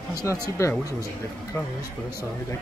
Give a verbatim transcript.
That's not too bad. I wish it was a different color, but it's alright.